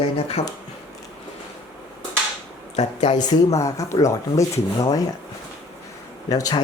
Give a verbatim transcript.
เลยนะครับตัดใจซื้อมาครับหลอดยังไม่ถึงร้อยอ่ะแล้วใช้